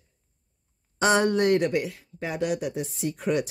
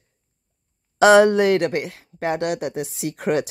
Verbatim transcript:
a little bit better than the secret